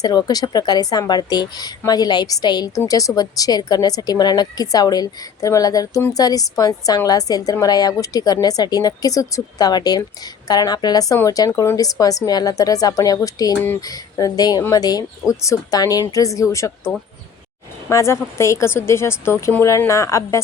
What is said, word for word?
सर्व कशा प्रकारे सांभाळते, माझी लाईफस्टाईल तुमच्यासोबत शेअर करण्यासाठी मला नक्कीच आवडेल। तर मला जर तुमचा रिस्पॉन्स चांगला असेल तर मला या गोष्टी करण्यासाठी नक्कीच उत्सुकता वाटेल, कारण आपल्याला समोरच्यांकडून रिस्पॉन्स मिळाला तरच आपण या गोष्टींमध्ये मध्ये उत्सुकता आणि इंटरेस्ट घेऊ शकतो। माझा फक्त एकच उद्देश असतो की मुलांना अभ्यास